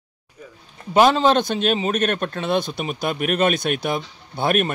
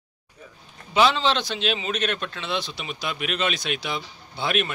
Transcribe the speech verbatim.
ಭಾನುವಾರ ಸಂಜೆ ಮೂಡಿಗೆರೆ ಪಟ್ಟಣದ ಸುತ್ತಮುತ್ತ ಬಿರುಗಾಳಿ ಸಹಿತ ಭಾರೀ